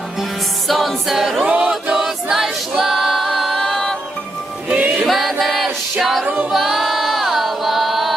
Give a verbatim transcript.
Сонце роду знайшла і мене щарувала.